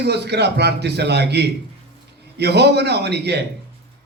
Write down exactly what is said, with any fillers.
ಗೋಸ್ಕರ ಪ್ರಾರ್ಥಿಸಲಾಗಿ ಯೆಹೋವನು ಅವನಿಗೆ